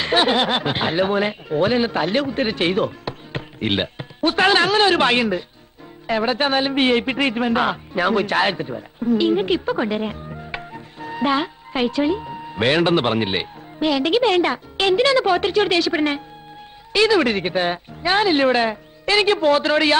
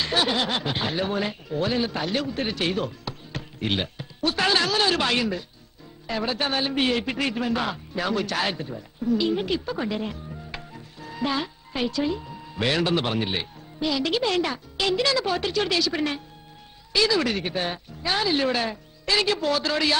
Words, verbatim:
അല്ല മോനെ, ഓലെന്നെ തല്ല് കുത്തിട്ട് ചെയ്തോ? ഇല്ല. ഉസ്താദിന് അങ്ങനെ ഒരു ഭാഗ്യണ്ട്. എവിടെ ചെന്നാലും വി ഐ പി ട്രീറ്റ്മെന്റ്. ഞാൻ പോയി ചായ എടുത്തിട്ട് വരാം. ഇങ്ങക്ക് ഇപ്പൊ കൊണ്ടുവരാം. കഴിച്ചോളി. വേണ്ടെന്ന് പറഞ്ഞില്ലേ? വേണ്ടെങ്കിൽ വേണ്ട. എന്തിനാന്ന് പോത്തിരിച്ചോട് ദേഷ്യപ്പെടുന്നേ? ഇത് ഇവിടെ ഇരിക്കട്ടെ, ഞാനില്ല ഇവിടെ. എനിക്ക് പോത്തിനോട്